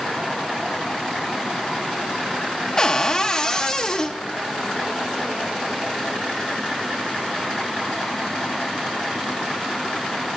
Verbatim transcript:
(no speech)